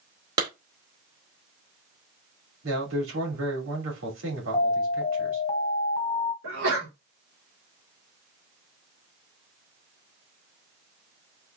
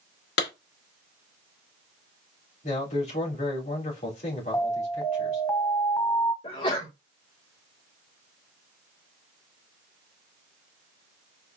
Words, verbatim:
Now, there's one very wonderful thing about all these pictures.